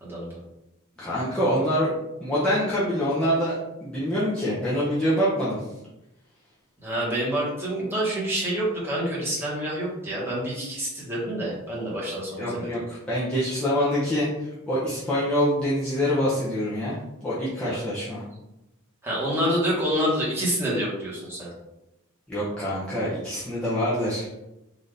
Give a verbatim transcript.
adamdı. Kanka onlar modern kabile. Onlar da bilmiyorum ki. Ben o videoya bakmadım. Ha, benim baktığımda çünkü şey yoktu kanka, öyle silah milah yoktu ya. Ben bir iki kesit izledim de ben de baştan sona Yok izlemedim. yok. Ben geçmiş zamandaki o İspanyol denizcileri bahsediyorum ya. O ilk karşılaşma. Ha, onlarda da yok, onlarda da, ikisinde de yok diyorsun sen. Yok kanka ikisinde de vardır.